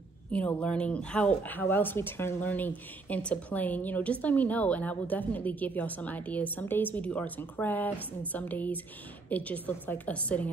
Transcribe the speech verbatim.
you know, learning, how, how else we turn learning into playing, you know, just let me know. And I will definitely give y'all some ideas. Some days we do arts and crafts, and some days it just looks like us sitting